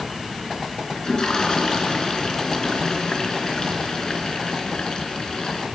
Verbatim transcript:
(no speech)